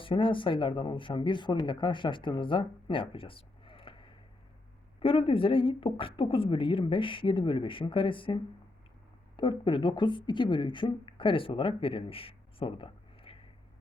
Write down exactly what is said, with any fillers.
rasyonel sayılardan oluşan bir soruyla karşılaştığımızda ne yapacağız? Görüldüğü üzere kırk dokuz bölü yirmi beş yedi bölü beşin karesi, dört bölü dokuz iki bölü üçün karesi olarak verilmiş soruda.